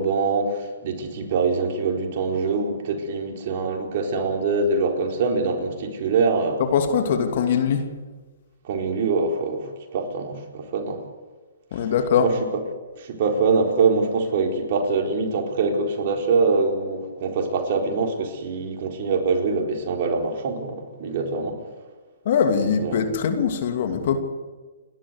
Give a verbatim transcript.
banc, des titis parisiens qui veulent du temps de jeu, ou peut-être limite c'est un Lucas Hernandez, des joueurs comme ça, mais dans le onze titulaire, euh, T'en penses quoi, toi, de Kang-in Lee? Kang In Lee, ouais, faut, faut qu'il parte, hein. Moi je suis pas fan, hein. On est Moi je d'accord. suis pas, je suis pas fan, après moi je pense qu'il faudrait qu'il parte euh, limite en prêt avec option d'achat, euh, ou qu'on le fasse partir rapidement, parce que s'il continue à pas jouer, il va baisser en valeur marchande, hein, obligatoirement. Ah, mais il peut Donc, être très bon, ce joueur, mais pas